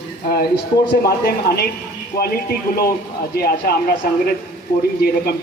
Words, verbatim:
স্পোর্টসের মাধ্যমে অনেক কোয়ালিটিগুলো যে আশা আমরা সংগ্রহ করি, যেরকম